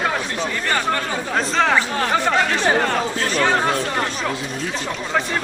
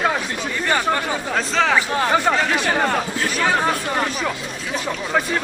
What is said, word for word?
Ребят, пожалуйста. Назад! Назад! Еще назад! Еще! Еще! Спасибо!